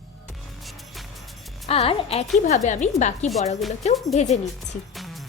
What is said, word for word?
আর একইভাবে আমি বাকি বড়াগুলোকেও ভেজে নিচ্ছি।